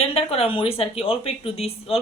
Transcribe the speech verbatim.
Blender করা মরিচ আর কি অল্প একটু দিস